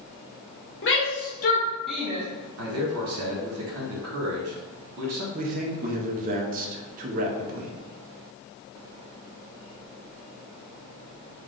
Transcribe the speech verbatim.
Mister Penis. I therefore said, with a kind of courage, which some... We think we have advanced too rapidly.